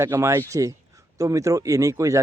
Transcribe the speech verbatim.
કમાય છે તો મિત્રો એની કોઈ